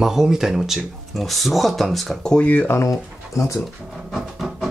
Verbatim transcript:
魔法みたいに落ちる。もうすごかったんですから。こういうあのなんつうの